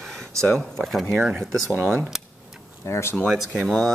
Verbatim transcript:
So if I come here and hit this one on, there some lights came on.